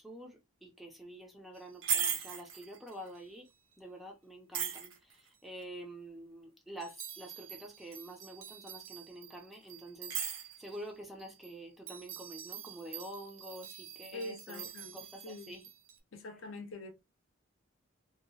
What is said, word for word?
Sur y que Sevilla es una gran opción. O sea, las que yo he probado allí, de verdad, me encantan. Eh, las, las croquetas que más me gustan son las que no tienen carne, entonces seguro que son las que tú también comes, ¿no? Como de hongos y queso, cosas sí, así. Exactamente, de